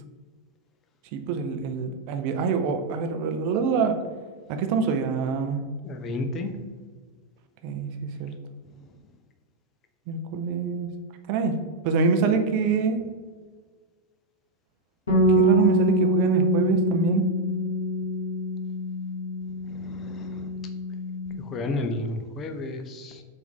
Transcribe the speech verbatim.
Sí, pues el, el, el vi- ay, o- a ver, ¿a qué estamos hoy? A A veinte. Ok, sí es cierto. Miércoles. Ah, caray. Pues a mí me sale que. Qué raro, me sale que juegan el jueves también. Que juegan el jueves.